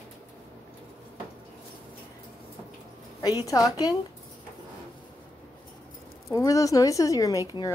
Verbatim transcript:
Are you talking? What were those noises you were making earlier?